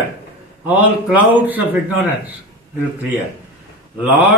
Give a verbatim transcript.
All clouds of ignorance will clear. Lord